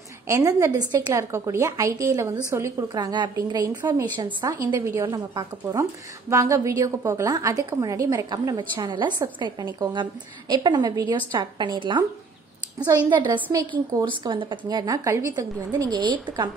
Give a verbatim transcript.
எந்தெந்த டிஸ்ட்ரிக்ட்ல இருக்கக்கூடிய ஐடிஐல வந்து சொல்லி கொடுக்குறாங்க அப்படிங்கிற இன்ஃபர்மேஷன்ஸ் தான் இந்த வீடியோவில் நம்ம பார்க்க போறோம். வாங்க வீடியோக்கு போகலாம். அதுக்கு முன்னாடி மறக்காம நம்ம சேனலை சப்ஸ்கிரைப் பண்ணிக்கோங்க. இப்போ நம்ம வீடியோ ஸ்டார்ட் பண்ணிடலாம். ஸோ இந்த ட்ரெஸ் மேக்கிங் கோர்ஸ்க்கு வந்து பார்த்தீங்கன்னா கல்வி தகுதி வந்து நீங்கள் எயித்து கம்